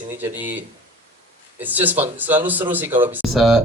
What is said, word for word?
Ini jadi it's just fun. Selalu seru sih kalau bisa